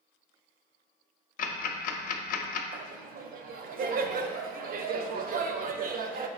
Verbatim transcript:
(no speech)